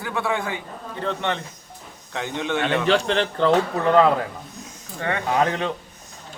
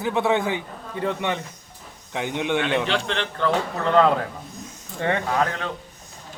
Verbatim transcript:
എത്ര വയസ്സായി? ഇരുപത്തിനാല് കഴിഞ്ഞല്ലോ. ക്രൗഡ് ഫുള്ളതാ പറയണം. ആളുകൾ